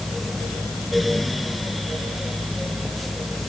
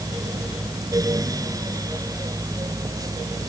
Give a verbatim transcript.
(no speech)